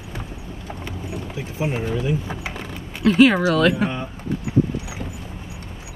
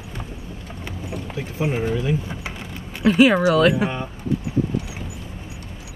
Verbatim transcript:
Take the fun out of everything. Yeah, really. Yeah.